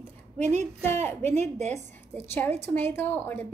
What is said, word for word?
We need the we need this, the cherry tomato or the